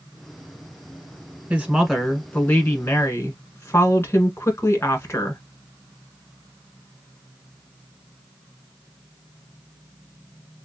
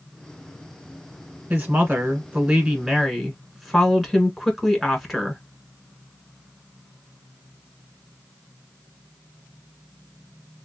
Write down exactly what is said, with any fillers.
His mother, the Lady Mary, followed him quickly after.